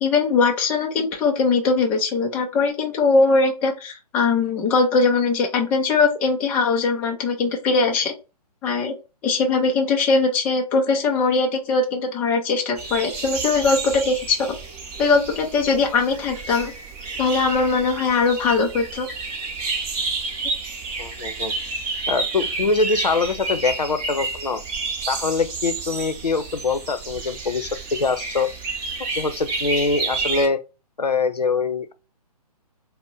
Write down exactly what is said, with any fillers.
Even ওয়াটসনও কিন্তু ওকে মৃত ভেবেছিল। তারপরে কিন্তু ও ওর একটা আম গল্প যেমন ওই যে 'অ্যাডভেঞ্চার অফ এম্পটি হাউস' এর মাধ্যমে কিন্তু ফিরে আসে। আর সেভাবে কিন্তু সে হচ্ছে প্রফেসর মরিয়াটিকেও কিন্তু ধরার চেষ্টা করে। তুমি কি ওই গল্পটা দেখেছো? ওই গল্পটাতে যদি আমি থাকতাম তাহলে আমার মনে হয় আরো ভালো হতো। হ্যাঁ, হ্যাঁ, হ্যাঁ। আহ, তো তুমি যদি শার্লকের সাথে দেখা করতে কখনো, তাহলে কি তুমি কি ওকে বলতা তুমি যে ভবিষ্যৎ থেকে আসছো, কি হচ্ছে তুমি আসলে আহ, যে ওই